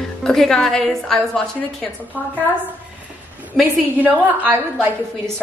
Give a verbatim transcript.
Okay guys, I was watching the Cancelled podcast. Macy, you know what I would like if we just started